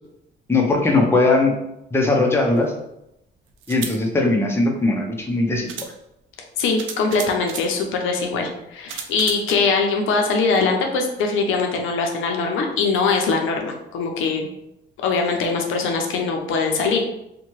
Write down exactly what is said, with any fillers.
no porque no puedan desarrollarlas, y entonces termina siendo como una lucha muy desigual. Sí, completamente, es súper desigual. Y que alguien pueda salir adelante, pues definitivamente no lo hacen a la norma y no es la norma. Como que obviamente hay más personas que no pueden salir.